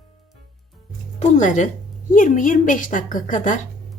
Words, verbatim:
Bunları yirmi yirmi beş dakika kadar